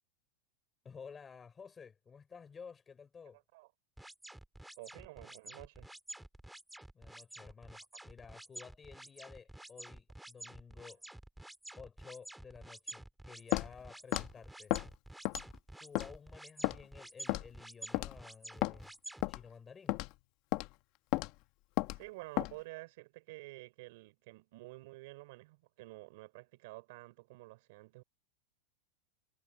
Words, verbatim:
Hola José, ¿cómo estás? Josh, ¿qué tal ¿Qué todo? pasó? Todo fino, buenas noches. Buenas noches, hermano. Mira, acudo a ti el día de hoy, domingo ocho de la noche. Quería preguntarte, ¿tú aún manejas bien el, el- el idioma de chino mandarín? Sí, bueno, no podría decirte que, que, el, que muy muy bien lo manejo porque no, no he practicado tanto como lo hacía antes.